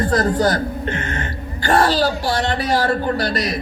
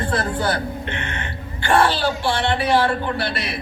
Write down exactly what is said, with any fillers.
sir sir కాళ్ళ పారాని ఆరుకున్నానే